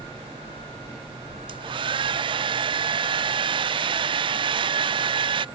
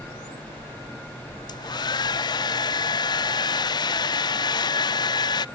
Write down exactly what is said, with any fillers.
(no speech)